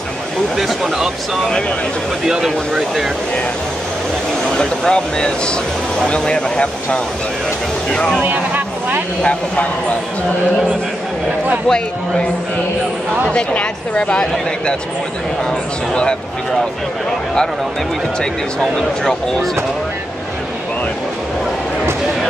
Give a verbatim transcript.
Move this one up some and put the other one right there. But the problem is, we only have a half a pound. You only have a half a what? Half a pound left. Of weight. That they can add to the robot. I think that's more than a pound, so we'll have to figure out, I don't know, maybe we can take these home and drill holes in them.